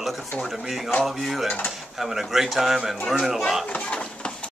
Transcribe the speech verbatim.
Looking forward to meeting all of you and having a great time and learning a lot.